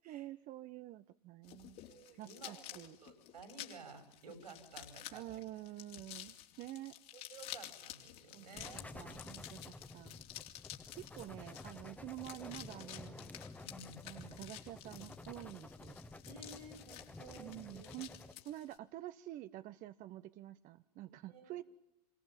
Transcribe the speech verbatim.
ええ、そういうのとかね、懐かしい。今思うと何が良かったんだかうーね。ん、ね、面白かったんですよ面白かっね。た、面白かった。結構ね、あの、うちの周りまだあの、なんだ、駄菓子屋さん多いんですよ。えー、本うん、当。こん、この間新しい駄菓子屋さんもできました。なんか、増え、